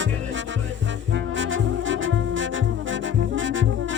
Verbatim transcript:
(no speech)